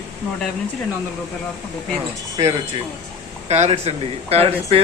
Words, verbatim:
నూట యాభై నుంచి రెండు వందల రూపాయల వరకు పేరు వచ్చి. ప్యారెట్స్ అండి, ప్యారెట్స్